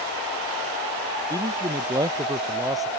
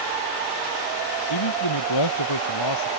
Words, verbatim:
Even when you brush with your philosophy,